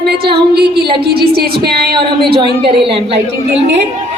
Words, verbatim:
मैं चाहूंगी कि लकी जी स्टेज पे आए और हमें ज्वाइन करें लैंप लाइटिंग के लिए।